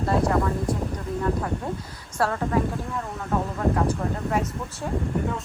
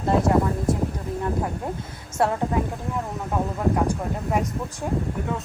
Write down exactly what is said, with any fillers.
তাই জামার নিচে ভিতরে ইনার থাকবে, সালোয়ারটা প্যান্ট কাটিং আর ওনাটা অল ওভার কাজ করে। এটা প্রাইস পড়ছে